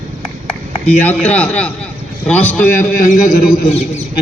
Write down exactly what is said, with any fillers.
ఈ యాత్ర రాష్ట్ర వ్యాప్తంగా జరుగుతుంది.